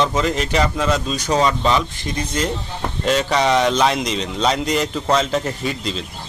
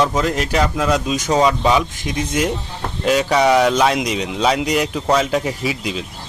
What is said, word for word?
তারপরে এটা আপনারা দুইশো ওয়াট বাল্ব সিরিজে লাইন দিবেন, লাইন দিয়ে একটু কয়েলটাকে হিট দিবেন।